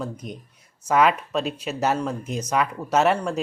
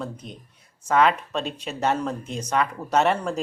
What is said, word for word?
मध्ये साठ परिच्छेदांमध्ये साठ उतारांमध्ये